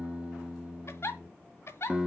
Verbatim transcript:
(no speech)